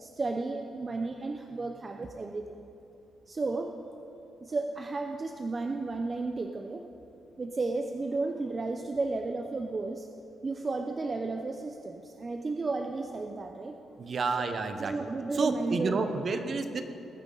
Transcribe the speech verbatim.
study, money, and work habits, everything. So, so I have just one one line takeaway, which says we don't rise to the level of your goals, you fall to the level of your systems. And I think you already said that, right? Yeah, yeah, So, exactly. do, do you So, mind you know, where there is this